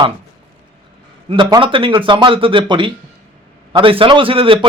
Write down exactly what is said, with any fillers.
இந்த பணத்தை நீங்கள் சம்பாதித்தது எப்படி, அதை செலவு செய்தது எப்படி